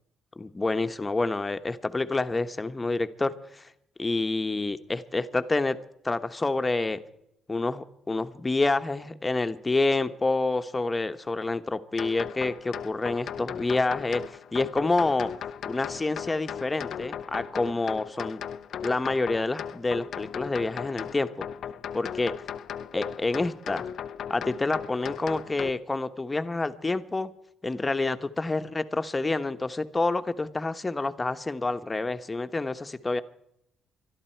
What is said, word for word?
Buenísimo. Bueno, eh, esta película es de ese mismo director y este, esta Tenet trata sobre unos, unos viajes en el tiempo, sobre, sobre la entropía que, que ocurre en estos viajes y es como una ciencia diferente a como son la mayoría de las, de las películas de viajes en el tiempo. Porque eh, en esta a ti te la ponen como que cuando tú viajas al tiempo, en realidad tú estás es retrocediendo, entonces todo lo que tú estás haciendo lo estás haciendo al revés, ¿sí me entiendes? O sea, si todavía